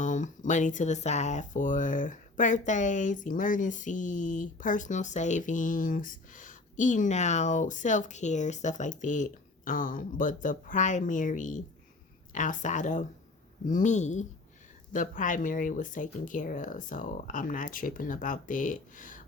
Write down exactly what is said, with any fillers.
um, money to the side for birthdays, emergency, personal savings, eating out, self-care, stuff like that. Um, but the primary, outside of me, the primary was taken care of. So I'm not tripping about that.